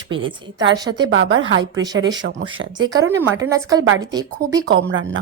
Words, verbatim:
বেড়েছে, তার সাথে বাবার হাই প্রেশারের সমস্যা, যে কারণে মাটন আজকাল বাড়িতে খুবই কম রান্না